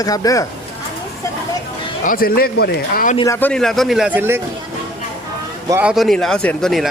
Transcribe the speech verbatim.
ครับเด้อเอาเส้นเล็กบ่เนี่ยเอานี่ละตัวนี้ละตัวนี้ละเส้นเล็กบ่เอาตัวนี้ละเอาเส้นตัวนี้ละ